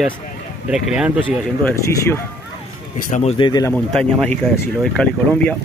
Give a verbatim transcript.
recreándose y haciendo ejercicio. Estamos desde la montaña mágica de Siloé, Cali, Colombia.